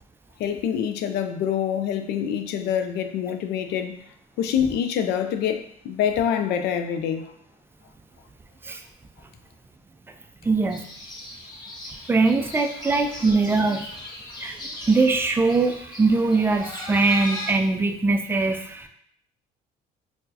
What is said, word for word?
helping each other grow, helping each other get motivated, pushing each other to get better and better every day. Yes, friends act like mirrors. They show you your strengths and weaknesses.